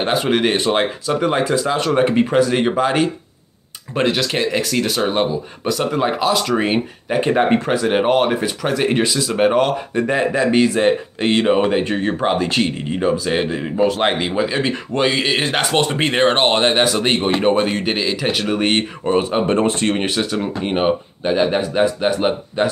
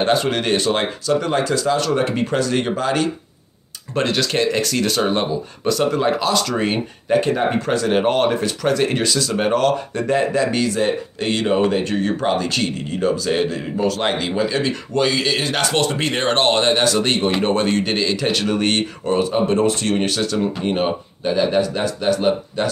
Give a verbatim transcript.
That's what it is. So like something like testosterone that could be present in your body, but it just can't exceed a certain level. But something like ostarine that cannot be present at all. And if it's present in your system at all, then that, that means that, you know, that you're, you're probably cheating. You know what I'm saying? Most likely. I mean, well, it's not supposed to be there at all. That, that's illegal. You know, whether you did it intentionally or it was unbeknownst to you in your system, you know, that, that that's, that's, that's left, that's